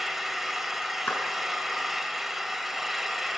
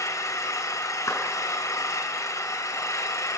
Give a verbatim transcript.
(no speech)